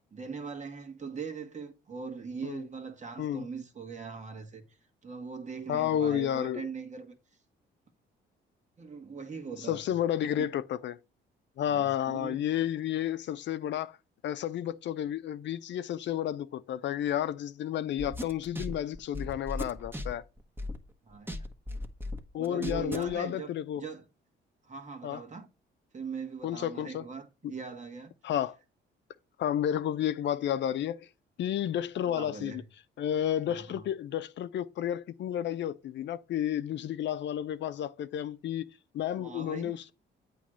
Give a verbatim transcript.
देने वाले हैं तो दे देते, और ये हम्म वाला चांस तो हम्म मिस हो गया हमारे से, तो वो देख हाँ नहीं वो पाए, वो यार अटेंड नहीं कर पाए। फिर वही होता सबसे बड़ा स्कूल। रिग्रेट होता था। हाँ हाँ, स्कूल। ये ये सबसे बड़ा अ, सभी बच्चों के बी- बीच ये सबसे बड़ा दुख होता था कि यार जिस दिन मैं नहीं आता हूँ उसी दिन मैजिक शो दिखाने वाला आ जाता है। हाँ यार, और मतलब वो यार वो याद है याद है जब तेरे को? जब हाँ हाँ, बता हाँ, बता। फिर मैं भी कौन सा बताऊंगा कौन सा? एक बात याद आ गया। हाँ हाँ, मेरे को भी एक बात याद आ रही है कि डस्टर बता वाला पहले। सीन। हाँ डस्टर हाँ के डस्टर के ऊपर यार कितनी लड़ाइयाँ होती थी ना कि दूसरी क्लास वालों के पास जाते थे हम कि मैम हाँ उन्होंने भाई।